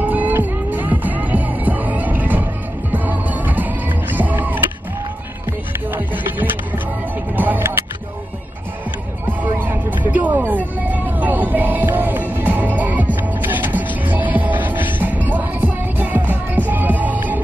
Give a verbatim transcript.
Go!